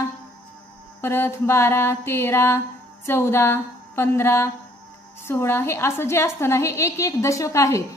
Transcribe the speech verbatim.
परत बारा, तेरा, चौदा, पंधरा, सोळा, हे असं जे असतं ना हे एक एक दशक आहे.